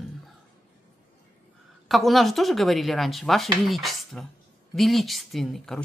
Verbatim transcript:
Как у нас же тоже говорили раньше, Ваше Величество. Величественный, короче.